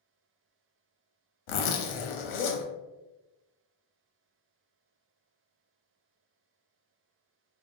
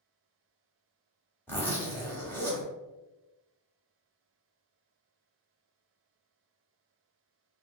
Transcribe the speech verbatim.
(no speech)